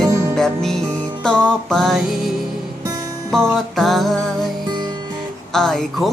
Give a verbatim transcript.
เป็นแบบนี้ต่อไปบ่ตายอ้ายคง